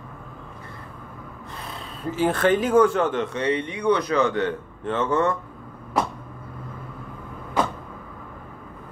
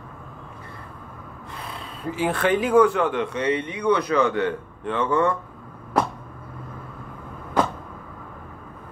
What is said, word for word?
این خیلی گشاده، خیلی گشاده. نیا کن.